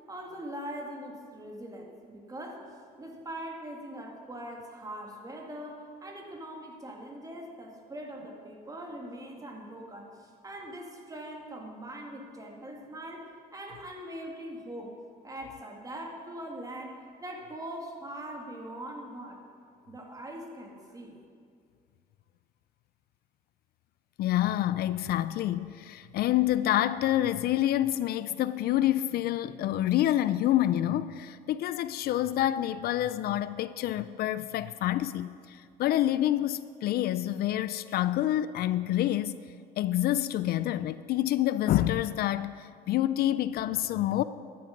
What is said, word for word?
also lies in its resilience because despite facing earthquakes, harsh weather, and economic challenges, the spirit of the people remains unbroken. And this strength combined with gentle smile and unwavering hope adds a depth to a land that goes far beyond what the eyes can see. Yeah, exactly. And that uh, resilience makes the beauty feel uh, real and human, you know, because it shows that Nepal is not a picture perfect fantasy, but a living whose place where struggle and grace exist together, like teaching the visitors that beauty becomes more